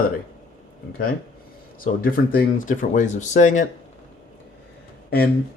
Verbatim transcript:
Okay, so different things, different ways of saying it. And